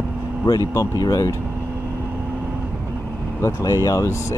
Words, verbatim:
really bumpy road. Luckily I was